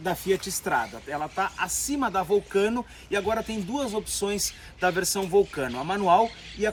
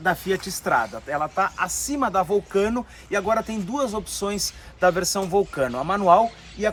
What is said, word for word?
da Fiat Strada. Ela está acima da Vulcano e agora tem duas opções da versão Vulcano, a manual e a